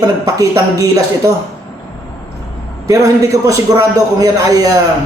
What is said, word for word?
nagpakitang gilas ito. Pero hindi ko po sigurado kung yan ay uh,